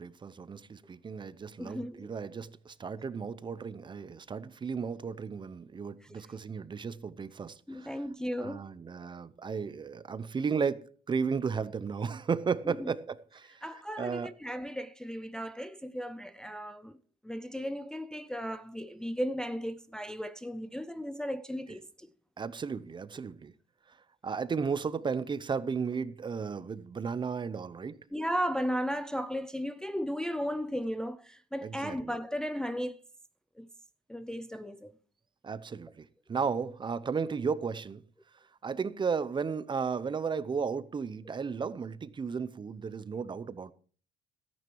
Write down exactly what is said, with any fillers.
breakfast. Honestly speaking, I just loved, you know, I just started mouth watering. I started feeling mouth watering when you were discussing your dishes for breakfast, Thank you. and uh, I I'm feeling like craving to have them now. Of course, and you uh, can have it actually without eggs. If you're bre- um, vegetarian, you can take uh, ve- vegan pancakes by watching videos, and these are actually tasty. Absolutely, absolutely. Uh, I think most of the pancakes are being made uh, with banana and all, right? Yeah, banana, chocolate chip. You can do your own thing, you know, but add Exactly. butter and honey. It's it's you know taste amazing. Absolutely. Now, uh, coming to your question, I think uh, when uh, whenever I go out to eat, I love multi cuisine food. There is no doubt about.